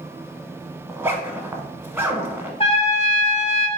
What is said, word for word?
(no speech)